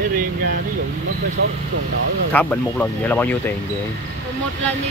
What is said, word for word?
Riêng ra ví dụ mất cái số tuần đổi thôi. Khám bệnh một lần vậy là bao nhiêu tiền vậy? Một lần thì